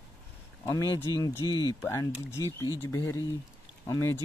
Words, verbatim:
amazing jeep, and the jeep is very amazing.